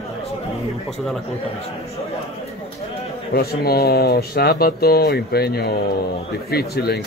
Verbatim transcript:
Non posso dare la colpa a nessuno. Prossimo sabato, impegno difficile in